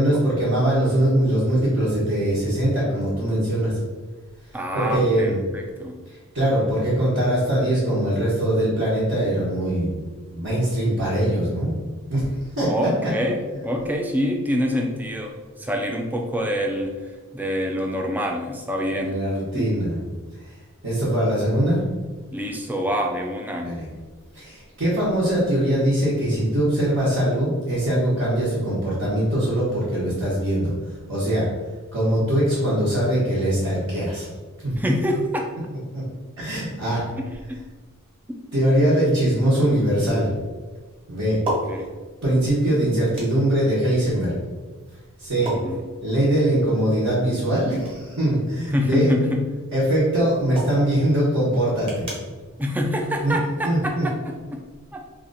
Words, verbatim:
No es porque amaba los, los múltiplos de sesenta, como tú mencionas. Ah, Porque, perfecto. claro, porque contar hasta diez como el resto del planeta era muy mainstream para ellos, ¿no? Ok, ok, sí, tiene sentido. Salir un poco del, de lo normal, está bien. La rutina. ¿Esto para la segunda? Listo, va, de una. Vale. ¿Qué famosa teoría dice que si tú observas algo, ese algo cambia su comportamiento solo porque lo estás viendo? O sea, como tu ex cuando sabe que le stalkeas. A. Teoría del chismoso universal. B. Ok. Principio de incertidumbre de Heisenberg. C. Ujú. Ley de la incomodidad visual. D. Efecto me están viendo, compórtate.